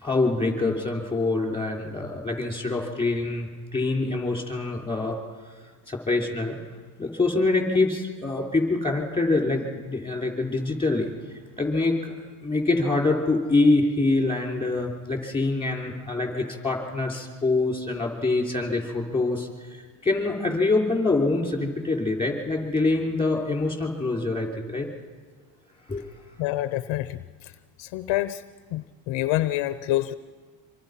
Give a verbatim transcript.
how breakups unfold, and uh, like instead of cleaning clean emotional uh, separational, like social media keeps uh, people connected, uh, like di- uh, like uh, digitally, like make make it harder to e- heal, and uh, like seeing and uh, like ex-partners posts and updates and their photos can uh, reopen the wounds repeatedly, right, like delaying the emotional closure, I think, right? Yeah, definitely. Sometimes even we are close